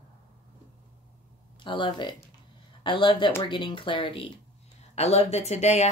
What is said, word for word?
I love it. I love that we're getting clarity. I love that today I